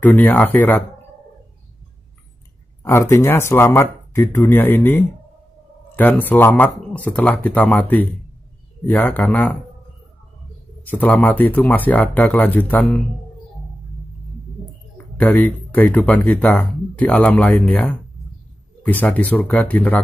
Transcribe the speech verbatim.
dunia akhirat. Artinya selamat di dunia ini dan selamat setelah kita mati. Ya, karena setelah mati itu masih ada kelanjutan dari kehidupan kita di alam lain ya. Bisa di surga, di neraka.